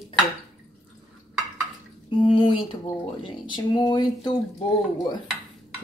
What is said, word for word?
Muito boa, gente, muito boa.